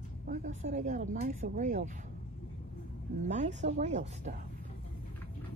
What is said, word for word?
Like I said, I got a nice array of, nice array of stuff.